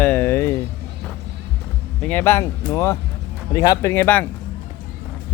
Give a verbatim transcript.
เอ้ยเป็นไงบ้างหนูสวัสดีครับเป็นไงบ้าง